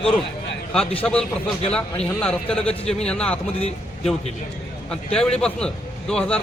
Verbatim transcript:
करून हा दिशाबदल प्रस्ताव केला आणि ह्यांना रस्त्यालगतची जमीन यांना आतमध्ये देऊ केली आणि त्यावेळीपासून दोन हजार